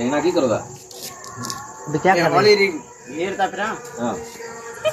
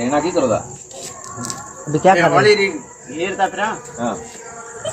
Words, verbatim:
ना की करोगा हेर तापरा हां